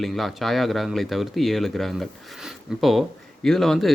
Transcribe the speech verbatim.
இல்லைங்களா? சாயா கிரகங்களை தவிர்த்து ஏழு கிரகங்கள். இப்போது இதில் வந்து